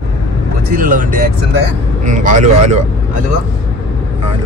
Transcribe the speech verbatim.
കൊച്ചിയിലുള്ള വണ്ടി ആക്സിഡന്റ് ആയ ആലുവ ആലുവ ആലുവ